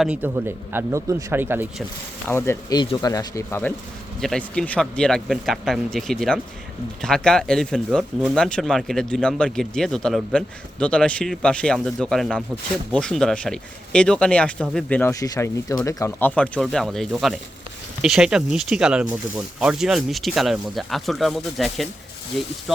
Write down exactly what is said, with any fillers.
নিতে হলে আর নতুন শাড়ি কালেকশন আমাদের এই দোকানে আসলেই পাবেন, যেটা স্ক্রিনশট দিয়ে রাখবেন। কার্ডটা আমি দেখিয়ে দিলাম। ঢাকা এলিফ্যান্ট রোড নূর ম্যানশন মার্কেটের দুই নম্বর গেট দিয়ে দোতলা উঠবেন। দোতলার সিঁড়ির পাশেই আমাদের দোকানের নাম হচ্ছে বসুন্ধরা শাড়ি। এই দোকানে আসতে হবে বেনারসি শাড়ি নিতে হলে, কারণ অফার চলবে আমাদের এই দোকানে। এই শাড়িটা মিষ্টি কালারের মধ্যে বোন, অরিজিনাল মিষ্টি কালারের মধ্যে। আঁচলটার মধ্যে দেখেন যে